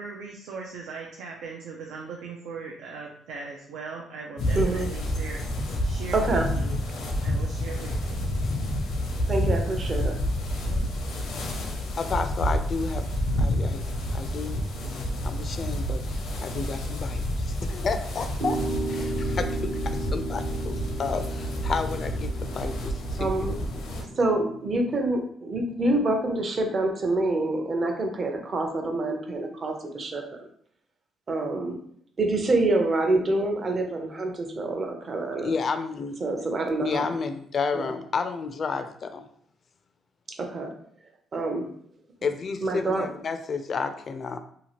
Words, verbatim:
resources I tap into, because I'm looking for uh, that as well, I will definitely mm-hmm. share, share okay. with you. I will share with you. Thank you, I appreciate it. Apostle, I do have, I, I, I do, I'm ashamed, but I do got some Bibles. I do got some Bibles. Uh, how would I get the Bibles to um, you? So you can, you, you're welcome to ship them to me, and I can pay the cost. I don't mind paying the cost of the shipping. Um, did you say you're Raleigh, Durham? I live in Huntersville, North Carolina. Yeah, I'm. So, so I don't know. Yeah, I'm in Durham. I don't drive though. Okay. Um, if you send me a message, I can uh,